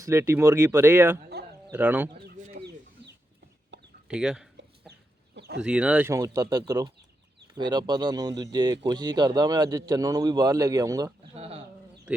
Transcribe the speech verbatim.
ਸਲੇਟੀ ਮੁਰਗੀ ਪਰੇ ਆ ਰਾਣੋ, ਠੀਕ ਹੈ। ਤੁਸੀਂ ਇਹਨਾਂ ਦਾ ਸ਼ੌਂਕ ਤਦ ਤੱਕ ਕਰੋ, ਫਿਰ ਆਪਾਂ ਤੁਹਾਨੂੰ ਦੂਜੇ ਕੋਸ਼ਿਸ਼ ਕਰਦਾ ਮੈਂ ਅੱਜ ਚੰਨੋ ਨੂੰ ਵੀ ਬਾਹਰ ਲੈ ਕੇ ਆਊਂਗਾ।